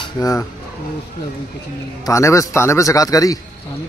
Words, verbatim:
हाँ। ताने पे ताने पे शिकायत करी।